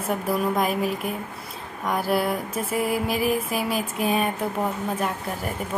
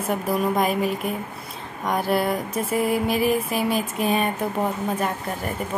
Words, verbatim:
सब दोनों भाई मिलके। और जैसे मेरे सेम एज के हैं तो बहुत मजाक कर रहे थे।